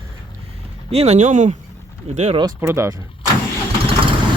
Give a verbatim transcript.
І на ньому йде розпродажа.